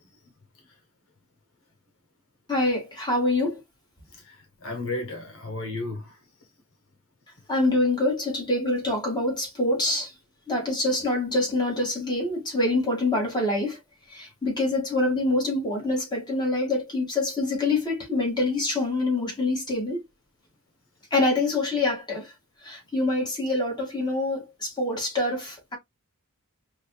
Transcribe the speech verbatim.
Hi, how are you? I'm great. Uh, How are you? I'm doing good. So today we'll talk about sports. That is just not just not just a game. It's a very important part of our life because it's one of the most important aspects in our life that keeps us physically fit, mentally strong, and emotionally stable. And I think socially active. You might see a lot of you know sports turf